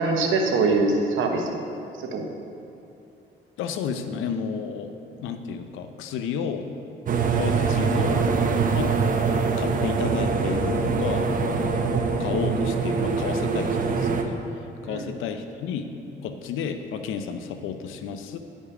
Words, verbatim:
感じでそういうサービスなんですけど。あ、そうですね。あのなんていうか薬を買っていただいて買おうとして買わせたい人ですよね。買わせたい人にこっちで検査のサポートします。